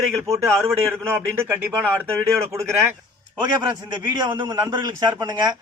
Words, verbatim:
போட்டு அறுவடை எடுக்கணும் அப்படின்ட்டு கண்டிப்பா நான் அடுத்த வீடியோல கொடுக்குறேன். ஓகே ஃப்ரெண்ட்ஸ், இந்த வீடியோ வந்து உங்க நண்பர்களுக்கு ஷேர் பண்ணுங்க.